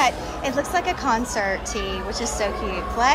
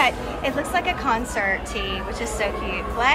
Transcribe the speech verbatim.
It looks like a concert tee, which is so cute. Flag